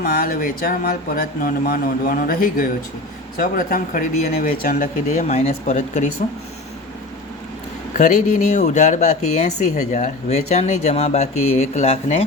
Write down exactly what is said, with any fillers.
માલ વેચાણ માલ પરત નોંધમાં નોંધવાનો રહી ગયો છે. સૌપ્રથમ ખરીદી અને વેચાણ લખી દઈએ, માઇનસ પરત કરીશું. ખરીદીની ઉધાર બાકી એંસી હજાર, વેચાણની જમા બાકી એક લાખ ને